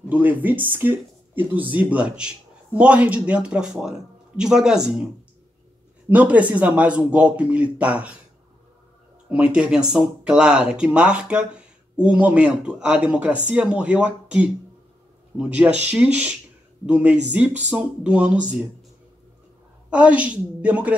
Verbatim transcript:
do Levitsky e do Ziblatt morrem de dentro para fora, devagarzinho. Não precisa mais um golpe militar, uma intervenção clara que marca o momento. A democracia morreu aqui, no dia X do mês Y do ano Z. As democracias